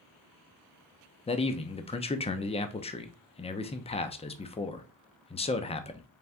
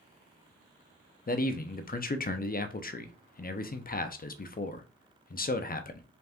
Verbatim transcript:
That evening the prince returned to the apple tree, and everything passed as before, and so it happened